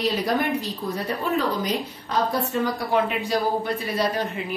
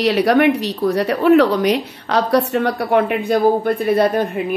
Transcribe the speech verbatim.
ये ligament week हो जाता है, उन लोगों में आप कस्टमर का कंटेंट जब वो ऊपर चले जाते हैं और हर्निया